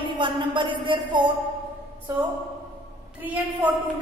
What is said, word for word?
Only one number is there, four. So three and four, two